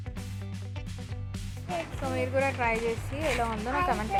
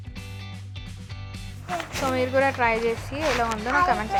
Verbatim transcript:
so మీరు కూడా try చేసి ఎలా ఉందో నాకు కమెంట్